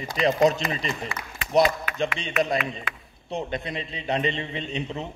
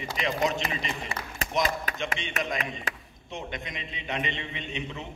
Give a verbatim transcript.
इतने अपॉर्चुनिटीज है वो आप जब भी इधर लाएंगे तो डेफिनेटली डांडेली विल इम्प्रूव